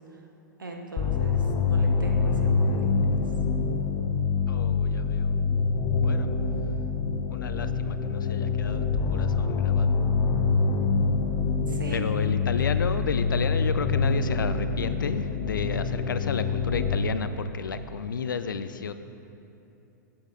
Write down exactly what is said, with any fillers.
Entonces no le tengo ese amor al inglés. Oh, ya veo. Bueno, una lástima que no se haya quedado en tu corazón grabado. Sí. Pero el italiano, del italiano yo creo que nadie se arrepiente de acercarse a la cultura italiana porque la comida es deliciosa.